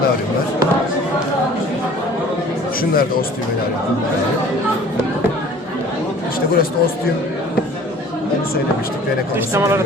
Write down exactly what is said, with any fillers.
Akvaryumlar. Şunlar da ostiyum akvaryum. İşte burası da ostiyum. Onu söylemiştik.